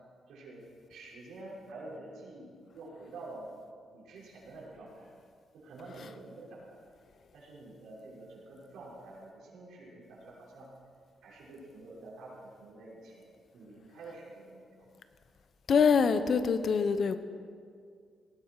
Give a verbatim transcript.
就是时间还有你的记忆又回到了你之前的那个状态，就可能你有一个长大，但是你的这个整个的状态和心智感觉好像还是就停留在大部分在以前你离开的时候。对对对对对对。